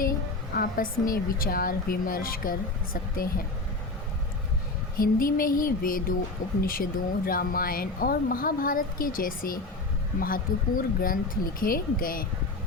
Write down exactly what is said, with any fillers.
आपस में विचार विमर्श कर सकते हैं। हिंदी में ही वेदों, उपनिषदों, रामायण और महाभारत के जैसे महत्वपूर्ण ग्रंथ लिखे गए।